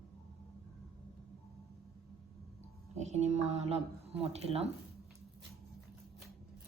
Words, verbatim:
এইখিনি মই অলপ মঠি ল'ম।